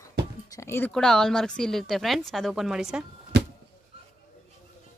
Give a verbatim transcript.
ಇದು ಕೂಡ ಹಾಲ್ mark seal ಇರುತ್ತೆ ಫ್ರೆಂಡ್ಸ್. ಅದು ಓಪನ್ ಮಾಡಿ ಸರ್.